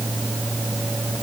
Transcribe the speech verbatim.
(no speech)